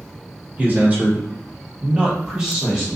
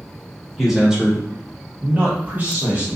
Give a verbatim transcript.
He has answered, "Not precisely